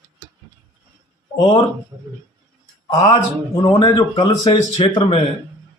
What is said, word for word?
और आज उन्होंने जो कल से इस क्षेत्र में